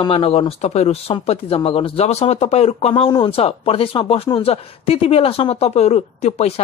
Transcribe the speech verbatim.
जम्मा नगर्नुस्, तपाईहरु सम्पत्ति जम्मा गर्नुस्। जबसम्म तपाईहरु कमाउनुहुन्छ, प्रदेशमा बस्नुहुन्छ, त्यति बेलासम्म तपाईहरु त्यो पैसा